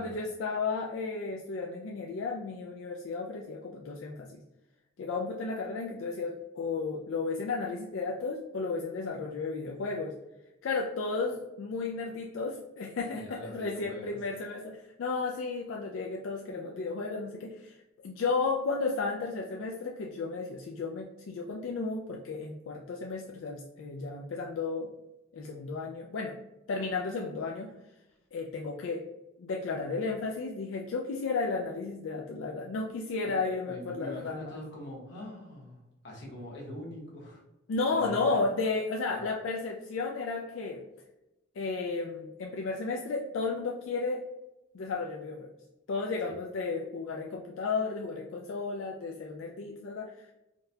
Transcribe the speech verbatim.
Cuando yo estaba eh, estudiando ingeniería, mi universidad ofrecía como dos énfasis. Llegaba un punto en la carrera en que tú decías, o lo ves en análisis de datos o lo ves en desarrollo de videojuegos. Claro, todos muy nerditos, Sí, a los recién primer videojuegos. semestre. No, sí, cuando llegue todos queremos videojuegos, no sé qué. Yo cuando estaba en tercer semestre, que yo me decía, si yo, me, si yo continúo, porque en cuarto semestre, o sea, eh, ya empezando el segundo año, bueno, terminando el segundo año, eh, tengo que declarar el énfasis. Dije, yo quisiera el análisis de datos, la verdad, no quisiera irme Me, por me las imagino a todos ramas. como, "Ah", así como el único. No, no, de, o sea, la percepción era que eh, en primer semestre todo el mundo quiere desarrollar videojuegos. Todos Sí, llegamos de jugar en computador, de jugar en consolas, de ser nerditos, ¿verdad?